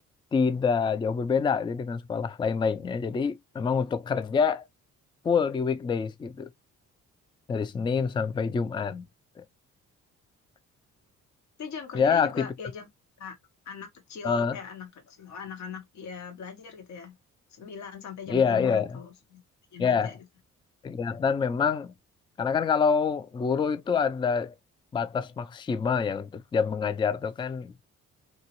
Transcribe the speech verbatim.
Tidak, jauh berbeda jadi dengan sekolah lain-lainnya. Jadi memang untuk kerja full di weekdays gitu. Dari Senin sampai Jumat. Itu jam kerja ya, juga aktivitas. Ya jam nah, anak kecil uh, ya anak kecil, anak-anak ya belajar gitu ya. sembilan sampai jam iya, iya. Iya. Kegiatan memang karena kan kalau guru itu ada batas maksimal ya untuk jam mengajar tuh kan